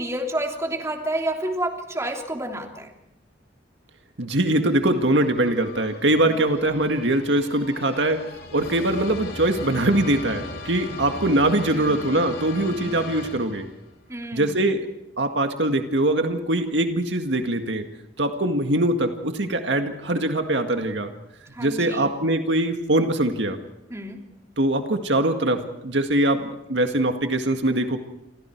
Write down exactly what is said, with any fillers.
Real choice को दिखाता है या फिर वो आपकी चॉइस को बनाता है? जी, ये तो देखो दोनों डिपेंड करता है। कई बार क्या होता है हमारी रियल चॉइस को भी दिखाता है और कई बार मतलब वो चॉइस बना भी देता है कि आपको ना भी ज़रूरत हो ना, तो भी वो चीज़ आप यूज़ करोगे। हुँ। जैसे आप आजकल देखते हो अगर हम कोई एक भी चीज़ देख लेते हैं, तो आपको महीनों तक उसी का ऐड हर जगह पे आता रहेगा। हाँ जैसे जी। आपने कोई फ़ोन पसंद किया, हुँ। तो आपको चारों तरफ जैसे ही आप वैसे नोटिफ़िकेशंस में देखो